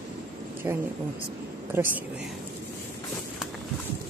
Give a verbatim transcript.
Какие они вот красивые.